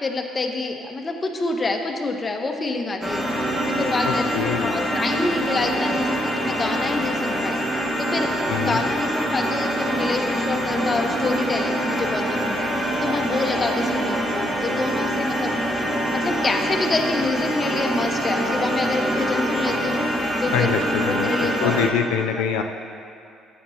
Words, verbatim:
फिर लगता है कि मतलब कुछ छूट रहा है कुछ छूट रहा है, वो फीलिंग आती है। तो फिर बाद में और टाइम ही नहीं मिला इतना नहीं सकती कि मैं गाना ही नहीं सुन पाई। तो फिर गाना नहीं सुन पाती हूँ, फिर नीलेश विश्वास सर का स्टोरी टेलिंग मुझे बहुत पसंद है, तो मैं वो लगा के सुनती हूँ। तो दोनों से मतलब मतलब कैसे भी करके म्यूज़िक मेरे लिए मस्ट है। सुबह में अगर मैं भजन सुन लेती हूँ, तो फिर वो मेरे लिए बहुत अंडरस्टूड। तो देखिए कहीं न कहीं आप